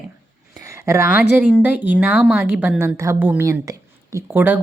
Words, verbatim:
ರಾಜರಿಂದ ಇನಾಮಾಗಿ ಬಂದಂತಹ ಭೂಮಿಯಂತೆ ಈ ಕೊಡಗು